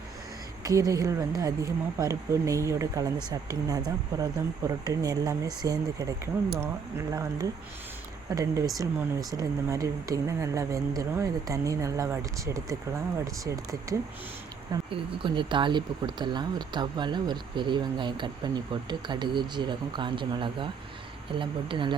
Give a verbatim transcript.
கீரைகள் வந்து அதிகமாக பருப்பு நெய்யோடு கலந்து சாப்பிட்டிங்கன்னா தான் புரதம் புரோட்டீன் எல்லாமே சேர்ந்து கிடைக்கும். நல்லா வந்து ரெண்டு விசில் மூணு விசில் இந்த மாதிரி விட்டிங்கன்னா நல்லா வெந்துடும். இது தண்ணி நல்லா வடித்து எடுத்துக்கலாம். வடித்து எடுத்துட்டு நம்ம இதுக்கு கொஞ்சம் தாளிப்பு கொடுத்துடலாம். ஒரு தவாவில் ஒரு பெரிய வெங்காயம் கட் பண்ணி போட்டு கடுகு ஜீரகம் காஞ்ச மிளகாய் எல்லாம் போட்டு நல்லா